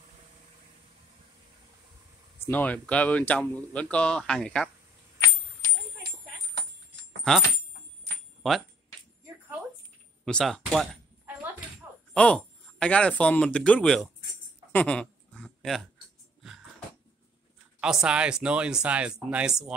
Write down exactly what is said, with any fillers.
Rồi, coi bên trong vẫn có hai người khác. Hả? What? Your coat? What's that? What? I love your coat. Oh, I got it from the Goodwill. Yeah. Outside, snow inside, nice one.